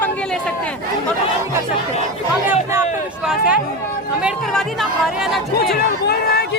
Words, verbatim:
पंगे ले सकते हैं और ये नहीं कर सकते। हमें अपने आप पे विश्वास है। अम्बेडकरवादी ना हारे हैं ना जीते।